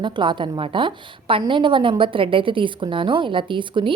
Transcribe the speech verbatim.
Cloth అనమాట. పన్నెండవ number thread అయితే తీసుకున్నాను. ఇలా తీసుకుని